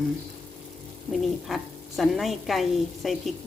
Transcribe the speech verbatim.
มื้อนี้ผัดสันในไก่ใส่พริก